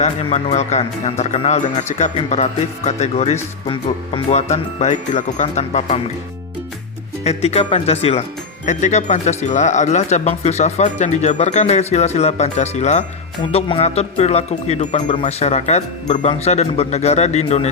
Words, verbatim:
dan Immanuel Kant yang terkenal dengan sikap imperatif kategoris pembu- pembuatan baik dilakukan tanpa pamrih. Etika Pancasila. Etika Pancasila adalah cabang filsafat yang dijabarkan dari sila-sila Pancasila untuk mengatur perilaku kehidupan bermasyarakat, berbangsa dan bernegara di Indonesia.